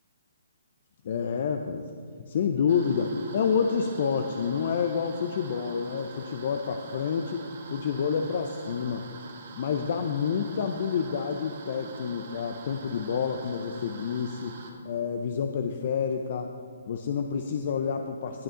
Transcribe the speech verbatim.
É, sem dúvida. É um outro esporte, não é igual ao futebol, né? Futebol é para frente, futebol é para cima. Mas dá muita habilidade técnica, tempo de bola, como você disse, é, visão periférica. Você não precisa olhar para o parceiro